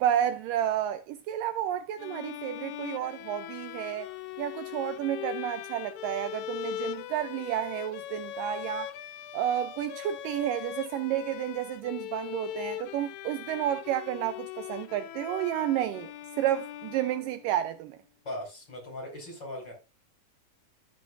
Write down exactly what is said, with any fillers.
पर अ, इसके अलावा और क्या तुम्हारी फेवरेट कोई और हॉबी है या कुछ और तुम्हें करना अच्छा लगता है? अगर तुमने जिम कर लिया है उस दिन का, या अ, कोई छुट्टी है जैसे संडे के दिन जैसे जिम्स बंद होते हैं, तो तुम उस दिन और क्या करना कुछ पसंद करते हो या नहीं? सिर्फ जिमिंग से ही प्यार है तुम्हें? बस मैं तुम्हारे इसी सवाल का